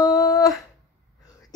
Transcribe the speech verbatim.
Uh...